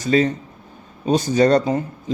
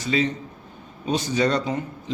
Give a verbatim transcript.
ਇਸ ਲਈ ਉਸ ਜਗ੍ਹਾ ਤੋਂ